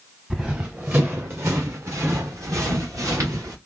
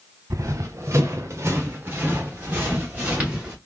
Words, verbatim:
(no speech)